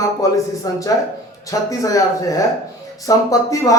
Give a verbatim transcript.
Policy संचय छत्तीस हजार से है। संपत्ति